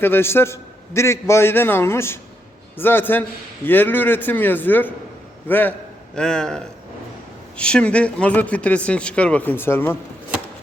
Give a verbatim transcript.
Arkadaşlar direkt bayiden almış. Zaten yerli üretim yazıyor ve e, şimdi mazot filtresini çıkar bakayım Selman.